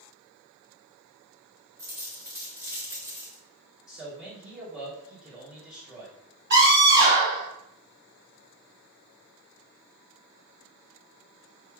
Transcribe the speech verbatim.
So when he awoke, he could only destroy.